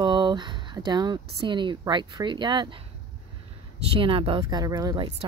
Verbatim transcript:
I don't see any ripe fruit yet. She and I both got a really late start.